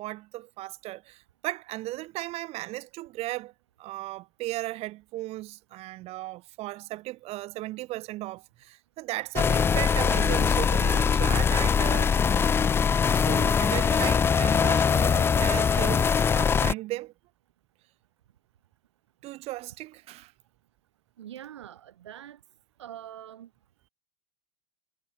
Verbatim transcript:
what the faster. But another time I managed to grab a pair of headphones and uh, for seventy uh, seventy percent off. So that's a different level. So at that uh, website as you find them too joystick. Yeah, that's um